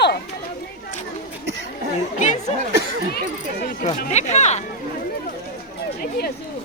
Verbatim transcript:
দেখা